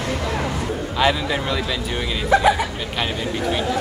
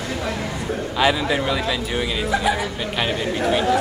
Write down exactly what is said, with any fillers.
I haven't been really been doing anything. I've been kind of in between